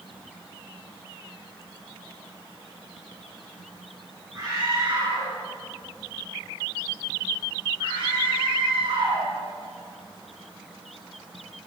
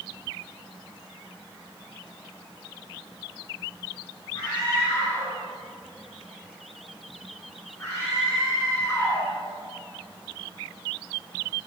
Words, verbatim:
(no speech)